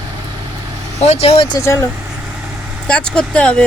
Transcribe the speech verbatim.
হয়েছে হয়েছে, চলো কাজ করতে হবে।